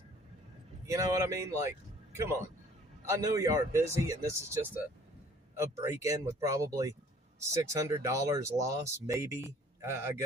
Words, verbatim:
You know what I mean? Like, come on. I know y'all are busy, and this is just a, a break-in with probably six hundred dollars loss, maybe, I, I guess.